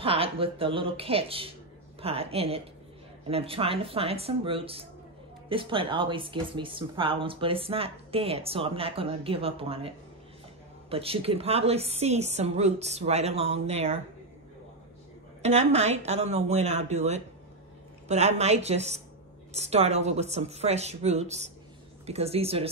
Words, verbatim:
pot with the little catch pot in it, and I'm trying to find some roots. This plant always gives me some problems, but it's not dead, so I'm not gonna give up on it. But you can probably see some roots right along there. And I might, I don't know when I'll do it, but I might just start over with some fresh roots, because these are the